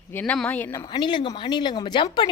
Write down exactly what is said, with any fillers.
என்னம்மா என்னம்மா அணிலங்கம்மா அணிலங்கம்மா ஜம்ப் பண்ணி